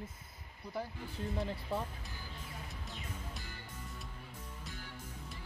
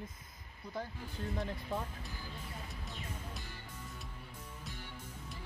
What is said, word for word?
होता है। See you in the next part.